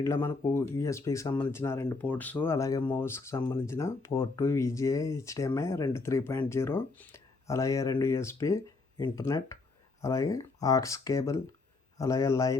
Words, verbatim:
దీంట్లో మనకు యూఎస్బికి సంబంధించిన రెండు పోర్ట్స్, అలాగే మౌస్కి సంబంధించిన పోర్టు, విజిఏ, హెచ్డిఎంఐ, రెండు త్రీ పాయింట్ జీరో, అలాగే రెండు యూఎస్బి, ఇంటర్నెట్, అలాగే ఆక్స్ కేబుల్, అలాగే లైన్